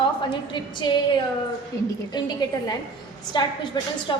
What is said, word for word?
of आणि ट्रिपचे indicator indicator lamp, start push button, stop